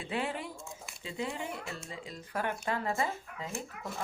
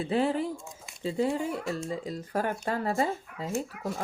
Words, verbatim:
تداري تداري الفرع بتاعنا ده اهي، تكون